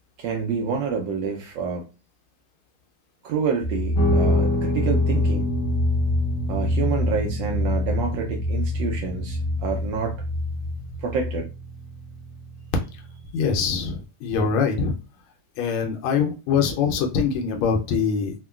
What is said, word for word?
can be vulnerable if uh, cruelty, uh, critical thinking, uh, human rights, and uh, democratic institutions are not protected. Yes, you're right. And I was also thinking about the